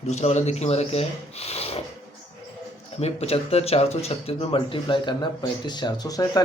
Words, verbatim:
दूसरा वाला देखिए हमारा क्या है, हमें पचहत्तर चार सौ छत्तीस में मल्टीप्लाई करना है पैंतीस चार सौ सैंतालीस